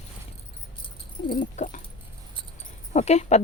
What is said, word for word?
ఇది ముక్క. ఓకే.